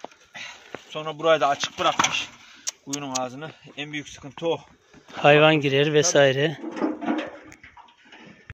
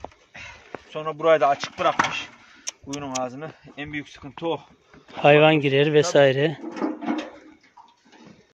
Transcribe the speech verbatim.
Sonra burayı da açık bırakmış. Kuyunun ağzını. En büyük sıkıntı o. Hayvan girer vesaire.